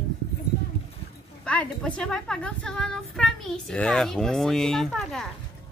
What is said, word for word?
Pai, depois você vai pagar o celular novo pra mim. Esse é ruim, hein? Vai pagar.